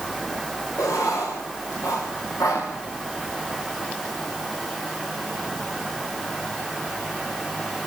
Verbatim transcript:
(no speech)